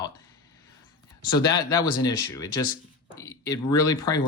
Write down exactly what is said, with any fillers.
So that that was an issue. It just, it really prioritized